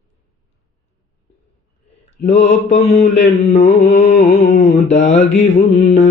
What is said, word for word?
లోపములెన్నో దాగి ఉన్న